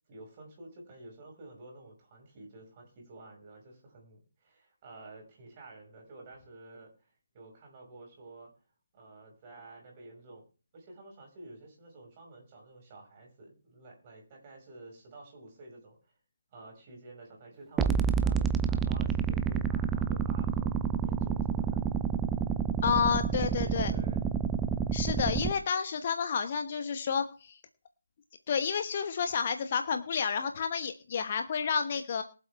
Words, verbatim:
有分出就感觉有时候会有很多那种团体，就是团体作案，你知道，就是很，呃，挺吓人的。就我当时有看到过说，呃，在那边有那种，而且他们好像就有些是那种专门找那种小孩子，来来大概是十到十五岁这种，呃区间的小孩，就是他们他们警察抓了，其实也不会罚，然后就罚很严重什么的。哦，对对对，对是的，因为当时他们好像就是说，对，因为就是说小孩子罚款不了，然后他们也也还会让那个